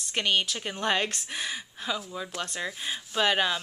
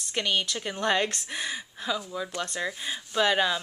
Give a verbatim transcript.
skinny chicken legs. Oh, Lord bless her. But um,